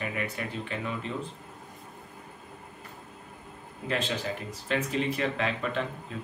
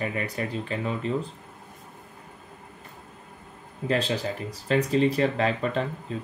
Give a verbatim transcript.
and right side you cannot use. Gesture settings. Friends, click here back button. You